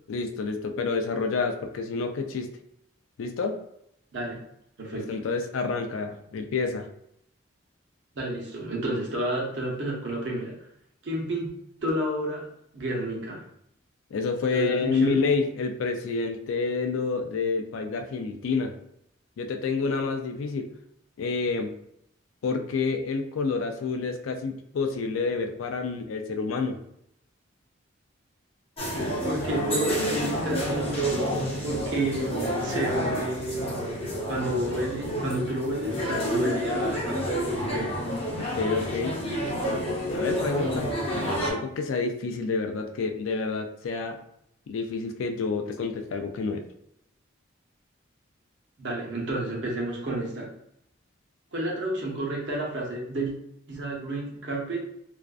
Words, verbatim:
Listo, listo, pero desarrolladas, porque si no, qué chiste. ¿Listo? Dale, Listo, perfecto. entonces arranca, empieza. Dale, listo. Entonces, te voy a, te voy a empezar con la primera. ¿Quién pintó la obra Guernica? Eso Te doy fue las opciones. Milei, el presidente de lo- del país de Argentina. Yo te tengo una más difícil. Eh, ¿por qué el color azul es casi imposible de ver para el el ser humano? Porque por el tránsito, porque se ve cuando huele, cuando tú lo hueles, huele a azul. Ok, ok. A ver, pregunta. Algo que sea difícil, de verdad, que de verdad sea difícil que yo te conteste algo que no es. Dale, entonces empecemos con esta. ¿Cuál es la traducción correcta de la frase There is a green carpet